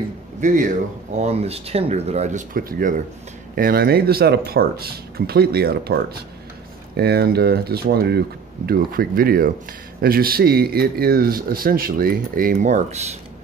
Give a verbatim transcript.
Video on this tender that I just put together, and I made this out of parts, completely out of parts, and uh, just wanted to do, do a quick video. As you see, it is essentially a Marx